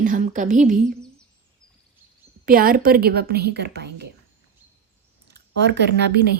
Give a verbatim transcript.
हम कभी भी प्यार पर गिव अप नहीं कर पाएंगे और करना भी नहीं